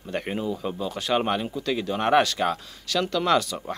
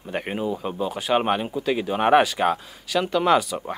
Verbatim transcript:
madaxweynuhu wuxuu booqasho maalin ku tagi doonaa Raashka shanta Maarso.